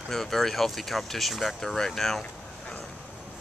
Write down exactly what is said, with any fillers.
We have a very healthy competition back there right now.